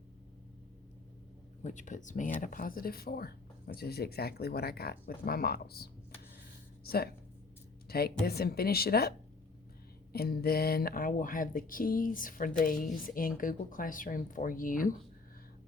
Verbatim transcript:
which puts me at a positive four, which is exactly what I got with my models. So take this and finish it up, and then I will have the keys for these in Google Classroom for you